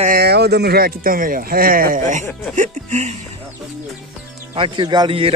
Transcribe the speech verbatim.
É, olha o dando ré aqui também, ó. É. Aqui o galinheiro.